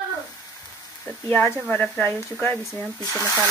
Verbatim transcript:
तो प्याज हमारा फ्राई हो चुका है। अब इसमें हम पीछे मसाला